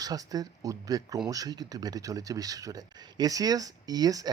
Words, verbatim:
স্বাস্থ্যের উদ্বেগ ক্রমশই কিন্তু বেড়ে চলেছে বিশ্বজুড়ে। ACS ES